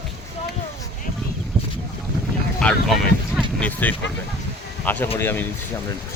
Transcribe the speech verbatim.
আর comment নিশ্চয়ই করবেন। আশা করি আমি নিশ্চয়ই আমরা